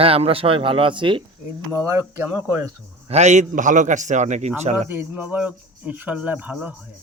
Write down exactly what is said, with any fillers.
হ্যাঁ আমরা সবাই ভালো আছি। ঈদ মোবারক কেমন করেছো? হ্যাঁ ঈদ ভালো কাটছে অনেক ইনশাআল্লাহ। ঈদ মোবারক ইনশাআল্লাহ ভালো হয়।